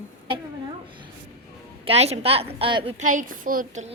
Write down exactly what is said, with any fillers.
Guys, I'm back. Uh, we paid for the